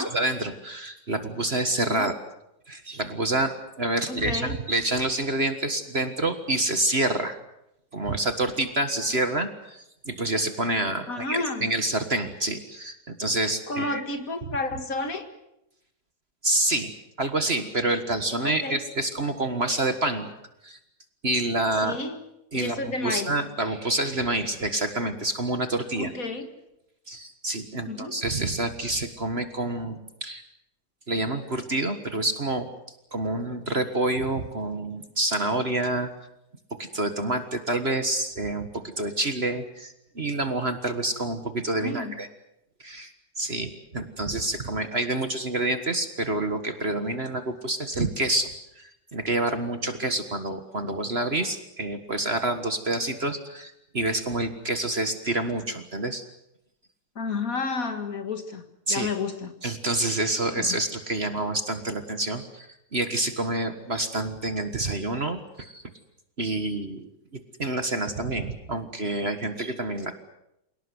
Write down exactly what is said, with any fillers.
pupusa adentro. La pupusa es cerrada. La pupusa, a ver, okay. le, echan, le echan los ingredientes dentro y se cierra. Como esa tortita se cierra y pues ya se pone a, ah. en, el, en el sartén, sí. Entonces... ¿Como eh, tipo calzone? Sí, algo así, pero el calzone okay. es, es como con masa de pan. Y la, sí, y la, pupusa, la pupusa es de maíz, exactamente, es como una tortilla. Okay. Sí, entonces uh-huh. esa aquí se come con, le llaman curtido, pero es como, como un repollo con zanahoria, un poquito de tomate tal vez, eh, un poquito de chile y la mojan tal vez con un poquito de vinagre. Sí, entonces se come, hay de muchos ingredientes, pero lo que predomina en la pupusa es el queso. Tiene que llevar mucho queso. Cuando, cuando vos la abrís, eh, pues agarras dos pedacitos y ves como el queso se estira mucho, ¿entendés? Ajá, me gusta, ya sí. me gusta. Entonces eso, eso es lo que llama bastante la atención. Y aquí se come bastante en el desayuno y, y en las cenas también, aunque hay gente que también la,